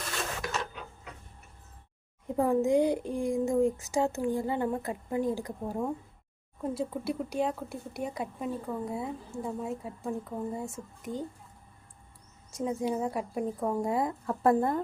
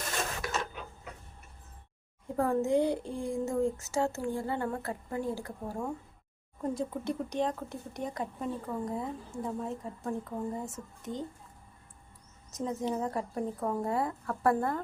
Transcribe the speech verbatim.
இப்போ வந்து இந்த எக்ஸ்ட்ரா துணியெல்லாம் நம்ம கட் பண்ணி எடுக்க போகிறோம். கொஞ்சம் குட்டி குட்டியாக குட்டி குட்டியாக கட் பண்ணிக்கோங்க. இந்த மாதிரி கட் பண்ணிக்கோங்க. சுற்றி சின்ன சின்னதாக கட் பண்ணிக்கோங்க. அப்போந்தான்